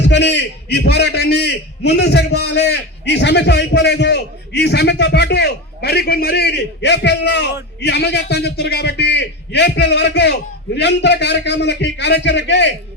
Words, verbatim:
ఈ పోరాటాన్ని ముందుకు సాగిపోవాలి. ఈ సమస్య అయిపోలేదు. ఈ సమస్యతో పాటు మరి మరి ఏప్రిల్ లో ఈ అమలుగత్తా చెప్తారు కాబట్టి ఏప్రిల్ వరకు నిరంతర కార్యక్రమాలకి కార్యాచరణకి